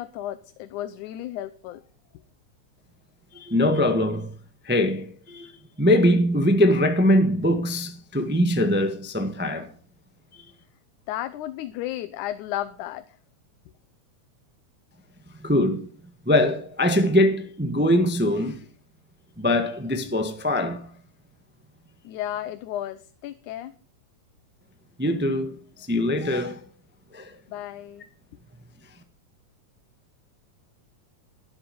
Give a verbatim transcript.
your thoughts. It was really helpful. No problem. Hey, maybe we can recommend books to each other sometime. That would be great. I'd love that. Cool. Well, I should get going soon, but this was fun. Yeah, it was. Take care. You too. See you later. Bye.